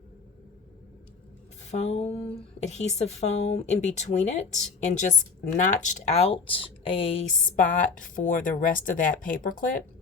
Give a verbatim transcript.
foam, adhesive foam in between it, and just notched out a spot for the rest of that paper clip.